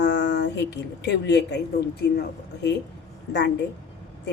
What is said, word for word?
हे केले, ठेवली आहे काही दोन तीन हे दांडे.